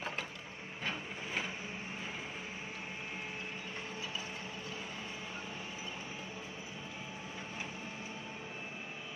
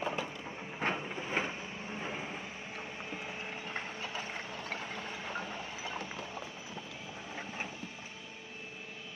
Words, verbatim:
(no speech)